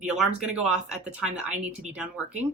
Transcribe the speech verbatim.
the alarm's gonna go off at the time that I need to be done working.